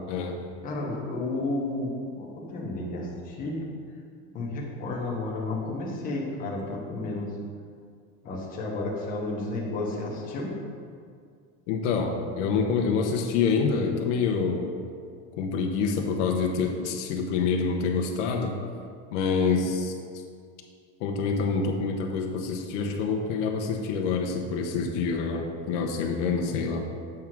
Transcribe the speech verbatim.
Cara, eu eu terminei de assistir, não me recordo agora, eu não comecei, cara, pior que menos. Eu assisti agora que saiu no Disney Plus, você assistiu? Então, eu não, eu não assisti ainda, eu tô meio com preguiça por causa de ter assistido o primeiro e não ter gostado, mas como também tô, não tô com muita coisa pra assistir, acho que eu vou pegar pra assistir agora, esse, por esses dias, final de semana, sei lá.